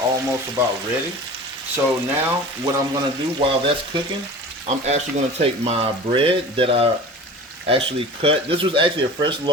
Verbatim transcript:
almost about ready. So now what I'm going to do while that's cooking, I'm actually going to take my bread that I actually cut. This was actually a fresh loaf.